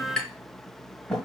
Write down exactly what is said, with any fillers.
(no speech)